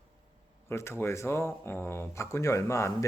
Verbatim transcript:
그렇다고 해서 어, 바꾼 지 얼마 안